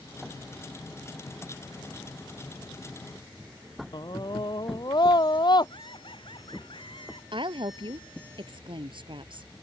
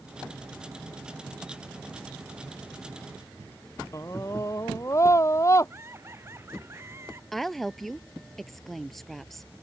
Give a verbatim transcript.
Oh! I'll help you, exclaimed Scraps.